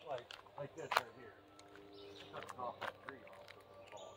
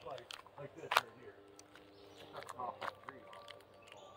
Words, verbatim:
Like, like this right here. Cuts them off that tree.